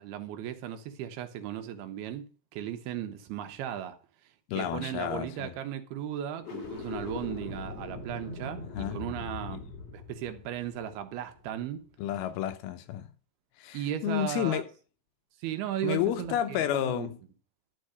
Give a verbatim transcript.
la hamburguesa, no sé si allá se conoce también, que le dicen smashada, que La ponen la machada, bolita de sí. carne cruda, como si fuese una albóndiga a la plancha, y con Ajá. una especie de prensa las aplastan. Las aplastan, sí. Y Mm, sí, me, esas, sí, no, digo, me esas son las gusta, que más me pero gustan.